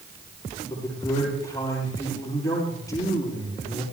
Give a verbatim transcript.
But the good, kind people who don't do anything